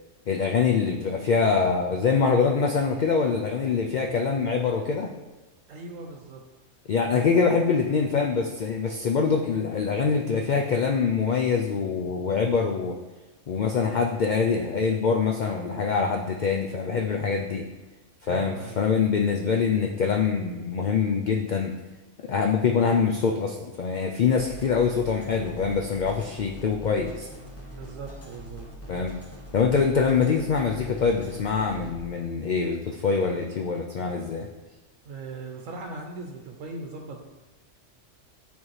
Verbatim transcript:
الاغاني اللي بتبقى فيها زي المهرجانات مثلا وكده، ولا الاغاني اللي فيها كلام عبر وكده؟ ايوه بالظبط. يعني انا كده كده بحب الاتنين فاهم، بس بس برضو ال- الاغاني اللي بتبقى فيها كلام مميز و- وعبر و... ومثلا حد قايل قايل بار مثلا ولا حاجه على حد تاني، فبحب الحاجات دي فاهم. ايوه فانا بن- بالنسبه لي ان الكلام مهم جدا، أهم- ممكن يكون اهم من الصوت اصلا. ففي ناس كتير قوي صوتهم حلو فاهم، بس ما بيعرفوش يكتبوا كويس بالظبط بالظبط. فاهم. لو انت انت لما تيجي تسمع مزيكا طيب بتسمعها من من ايه، سبوتيفاي ولا يوتيوب ولا بتسمعها ازاي؟ آه، بصراحه انا عندي سبوتيفاي مظبط